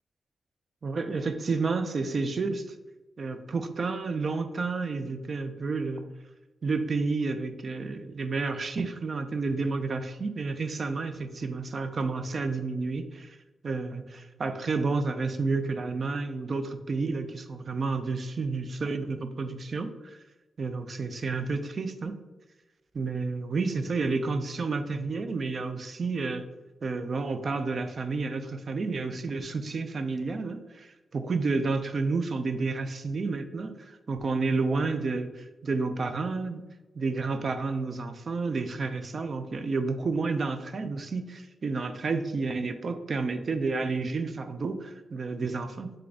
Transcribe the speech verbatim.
Oui, effectivement, c'est c'est juste. Euh, pourtant, longtemps, ils étaient un peu le, le pays avec euh, les meilleurs chiffres là, en termes de démographie, mais récemment, effectivement, ça a commencé à diminuer. Euh, Après, bon, ça reste mieux que l'Allemagne ou d'autres pays là, qui sont vraiment en dessus du seuil de reproduction. Et donc, c'est c'est un peu triste, hein? Mais oui, c'est ça, il y a les conditions matérielles, mais il y a aussi, euh, euh, bon, on parle de la famille à notre famille, mais il y a aussi le soutien familial, hein. Beaucoup de- d'entre nous sont des déracinés maintenant, donc on est loin de, de nos parents, des grands-parents de nos enfants, des frères et sœurs, donc il y a, il y a beaucoup moins d'entraide aussi, une entraide qui, à une époque, permettait d'alléger le fardeau de- des enfants.